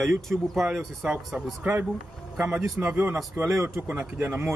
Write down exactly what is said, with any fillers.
YouTube pale, usisahau kusubscribe. Kama jinsi unavyoona siku leo tuko na kijana mmoja